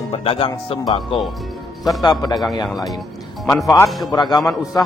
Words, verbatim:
pedagang sembako, serta pedagang yang lain. Manfaat keberagaman usaha